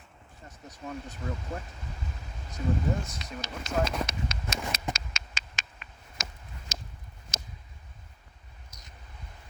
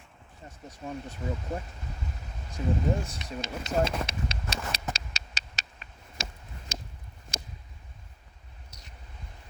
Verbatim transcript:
Test this one just real quick. See what it is, see what it looks like.